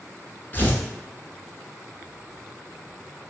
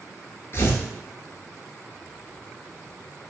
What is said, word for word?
(no speech)